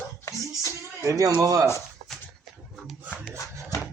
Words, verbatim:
Veriyorum baba.